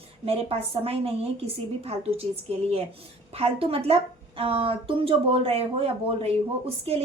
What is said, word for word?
मेरे पास समय नहीं है किसी भी फालतू चीज़ के लिए। फालतू मतलब आ, तुम जो बोल रहे हो या बोल रही हो उसके लिए